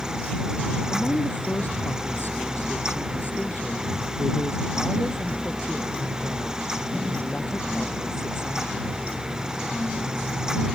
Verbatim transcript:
Among the first artists to achieve distinction were those artists and courtiers involved in the latter part of the sixth century.